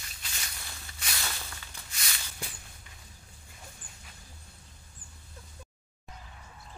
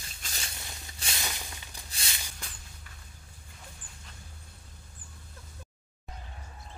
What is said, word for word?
(no speech)